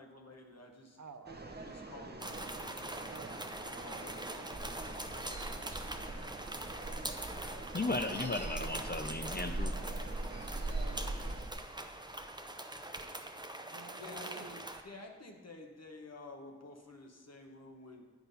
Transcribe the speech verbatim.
related. I just, oh. I just called you. You might have, you might have had one thousand, Andrew. Yeah, I think they, they uh, were both in the same room when